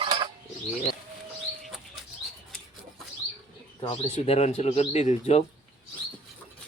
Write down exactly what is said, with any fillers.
તો આપણે સુધારવાનું ચાલુ કરી દીધું. જો